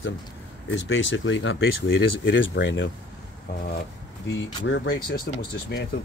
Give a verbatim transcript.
is basically, not basically, it is it is brand new. Uh, the rear brake system was dismantled